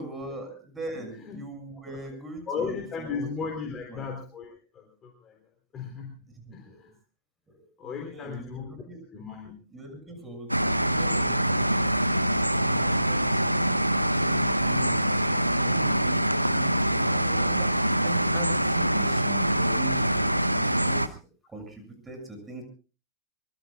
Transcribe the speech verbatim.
but then you were going to Or anytime there's refer money like that my for you and stuff like that. yes. Or anytime it's Definitely, you're open to looking your mind. you're looking forward to it. Definitely, people do that. It's something that's quite useful. It's meant to earn you tissue. You're always going to earn it things and all that. And the anticipation for those gifts is what contributed to things